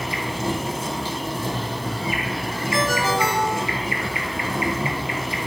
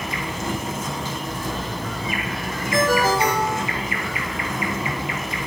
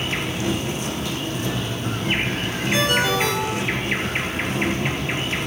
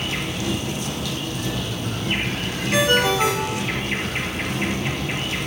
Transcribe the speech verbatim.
(no speech)